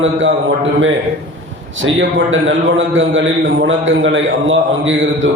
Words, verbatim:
மட்டுமே செய்யப்பட்ட நல்வணக்கங்களில் நம் வணக்கங்களை அல்லாஹ் அங்கீகரித்து